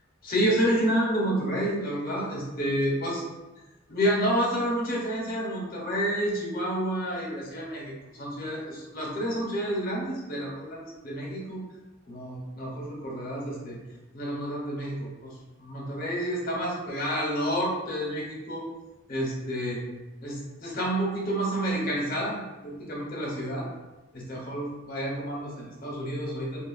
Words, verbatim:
Sí, yo soy original de Monterrey, la verdad. Este, pues, mira, no vas a ver mucha diferencia en Monterrey, Chihuahua y la Ciudad de México. Son ciudades, las tres son ciudades grandes, de las más grandes de México, como a lo mejor recordarás, este, de las más grandes de México. Pues Monterrey sí está más pegada al norte de México, este, es- está un poquito más americanizada, prácticamente la ciudad. Este, a lo mejor allá como andas en Estados Unidos, ahorita